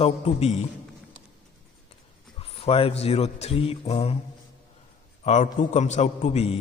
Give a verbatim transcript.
out to be five hundred three ohm. R two comes out to be